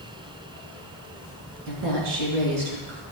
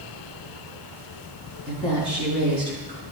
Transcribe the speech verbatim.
With that, she raised her